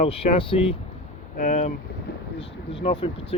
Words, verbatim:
chassis. Um, there's, there's nothing particular.